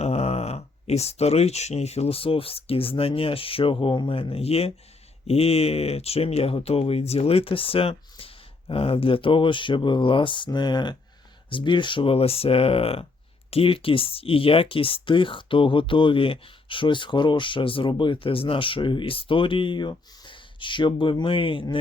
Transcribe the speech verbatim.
а, історичні, філософські знання, що у мене є, і чим я готовий ділитися а, для того, щоб, власне, збільшувалася кількість і якість тих, хто готові щось хороше зробити з нашою історією, щоб ми не